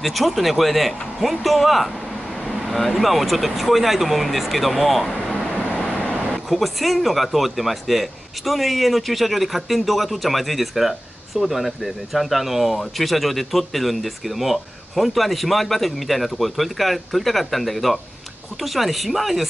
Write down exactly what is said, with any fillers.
でちょっとねこれね本当は今もちょっと聞こえないと思うんですけども、ここ線路が通ってまして、人の家の駐車場で勝手に動画撮っちゃまずいですから、そうではなくてですね、ちゃんとあの駐車場で撮ってるんですけども、本当はねひまわり畑みたいなところで撮りたか、撮りたかったんだけど、今年はねひまわりの